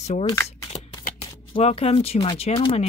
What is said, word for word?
Swords. Welcome to my channel. My name